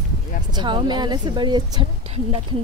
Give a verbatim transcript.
छाँव में आने से बड़ी अच्छा ठंडा ठंडा